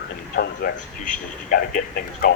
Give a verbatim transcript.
in terms of execution is you got to get things going.